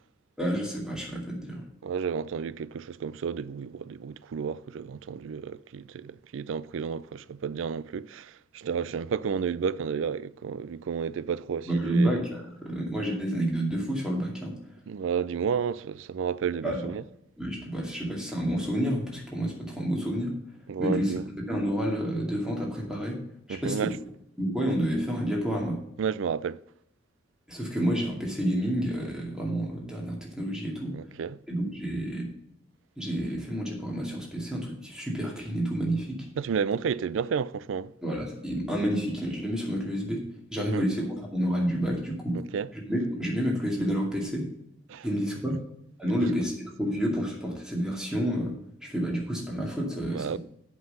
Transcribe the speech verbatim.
Ah, je sais pas, je saurais pas te dire. Ouais, j'avais entendu quelque chose comme ça, des bruits, ouais, des bruits de couloir que j'avais entendu, euh, qui était, qui était en prison, après je saurais pas te dire non plus. Je ne sais même pas comment on a eu le bac, hein, d'ailleurs, et quand- vu comment on n'était pas trop Bah, le assidus. bac, euh, moi j'ai des anecdotes de fou sur le bac, hein. Ah, dis-moi, hein, ça, ça me rappelle des bons Ah, souvenirs. ouais, je sais pas, je sais pas si c'est un bon souvenir, parce que pour moi c'est pas trop un bon souvenir. Mais du Ouais, lycée, dis-moi. on avait un oral euh, de vente à préparer. Je sais pas Mhm, si ouais, c'était je, du quoi, et on devait faire un diaporama. ouais, je me rappelle. Sauf que moi j'ai un P C gaming, euh, vraiment euh, dernière technologie et tout. Ok. Et donc j'ai j'ai fait mon diaporama sur ce P C, un truc super clean et tout, magnifique. Ah, tu me l'avais montré, il était bien fait, hein, franchement. Voilà, il- un magnifique, je l'ai mis sur ma clé U S B. J'arrive au Mhm, lycée pour faire mon oral du bac, du coup. ok. Je mets, je mets ma clé U S B dans leur P C. Ils me disent quoi? Ah non, le P C est trop vieux pour supporter cette version. Euh, Je fais, bah du coup, c'est pas ma faute. euh, Bah, c'est-